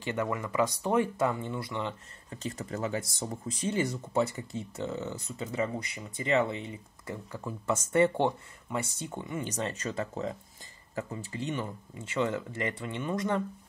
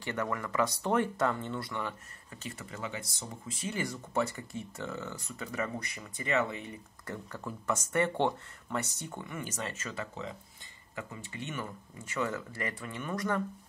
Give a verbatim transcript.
довольно простой, там не нужно каких-то прилагать особых усилий, закупать какие-то супердорогущие материалы или какую-нибудь пастеку, мастику, ну, не знаю, что такое, какую-нибудь глину, ничего для этого не нужно.